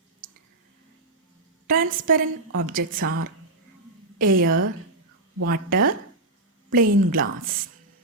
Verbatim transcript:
Transparent objects are air, water, plain glass.